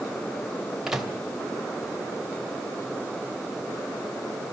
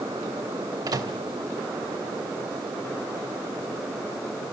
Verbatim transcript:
(no speech)